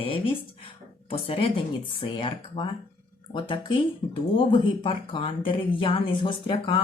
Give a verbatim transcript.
місцевість, посередині церква, отакий довгий паркан дерев'яний з гостряками.